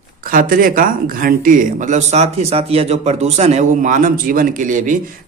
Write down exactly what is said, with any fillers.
खतरे का घंटी है। मतलब साथ ही साथ यह जो प्रदूषण है वो मानव जीवन के लिए भी